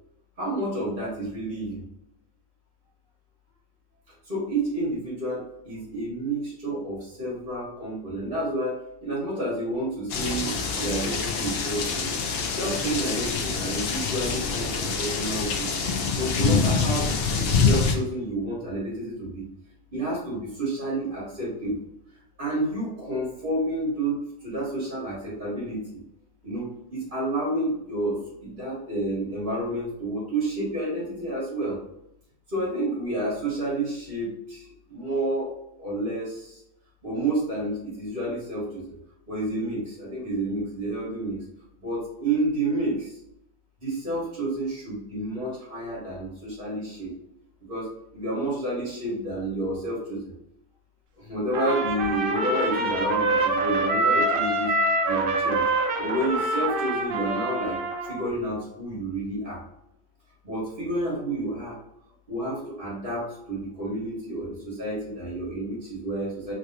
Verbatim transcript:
How much of that is really you? So each individual is a mixture of several components. That's why, in as much as you want to say the identity is personal, just say the identity can individually come from personal growth. But no matter how self-chosen you want an identity to be, it has to be socially acceptable. And you conforming those to that social acceptability, you know, is allowing your s- that um, environment to what to shape your identity as well. So I think we are socially shaped more or less, but most times it is usually self-chosen. But it's a mix. I think it's a mix. It's a healthy mix. But in the mix, the self-chosen should be much higher than the socially shaped. Because if you are more socially shaped than your self-chosen, whatever the whatever it is around you, it is there. Whenever it changes, it will change. But when it's self-chosen, you are now like figuring out who you really are. But figuring out who you are will have to adapt to the community or the society that you're in, which is where society